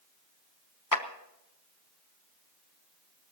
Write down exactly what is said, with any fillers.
(no speech)